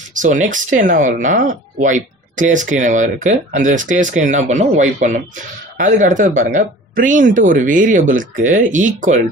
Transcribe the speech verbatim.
So next என்ன வரும்னா vibe clear screen இருக்குது. அந்த கிளியர் ஸ்க்ரீன் என்ன பண்ணும், வைப் பண்ணும். அதுக்கு அடுத்தது பாருங்கள், ப்ரீன்ட்டு ஒரு வேரியபிளுக்கு ஈக்குவல்